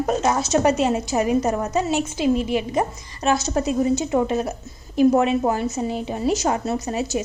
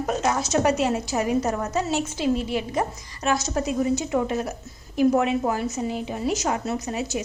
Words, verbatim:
రాష్ట్రపతి అనేది చదివిన తర్వాత నెక్స్ట్ ఇమీడియట్గా రాష్ట్రపతి గురించి టోటల్గా ఇంపార్టెంట్ పాయింట్స్ అనేటివన్నీ షార్ట్ నోట్స్ అనేది